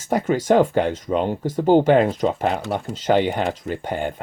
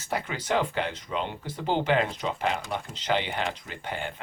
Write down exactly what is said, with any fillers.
stacker itself goes wrong because the ball bearings drop out, and I can show you how to repair that.